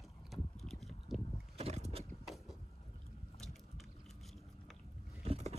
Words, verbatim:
(no speech)